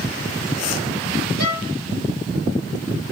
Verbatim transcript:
(no speech)